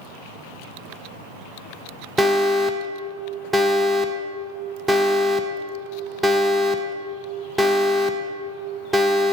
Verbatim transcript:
(no speech)